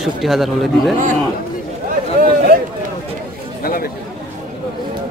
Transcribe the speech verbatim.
ষাট হাজার হলে দিবে।